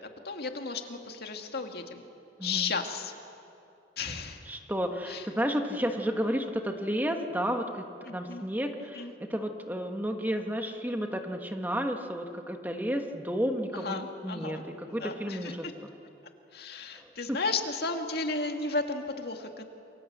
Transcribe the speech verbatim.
А потом я думала, что мы после Рождества уедем. Мгм. Щас. Что? Ты знаешь, вот ты сейчас уже говоришь, вот этот лес, да, вот к там Мгм. снег. Мгм. Это вот, э, многие, знаешь, фильмы так начинаются, вот как это лес, дом, никого Ага, ага, нет, и какой-то да. фильм ужасов. Ты знаешь, на самом деле не в этом подвох ока